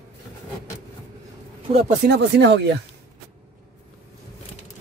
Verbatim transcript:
पूरा पसीना पसीना हो गया।